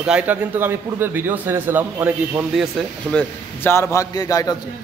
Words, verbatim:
গাড়িটা কিন্তু আমি পূর্বের ভিডিও ছেড়েছিলাম, অনেকেই ফোন দিয়েছে। আসলে যার ভাগ্যে গাড়িটা